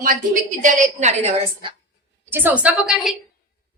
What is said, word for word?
माध्यमिक विद्यालय नाडेनगर रस्ता, जे संस्थापक आहेत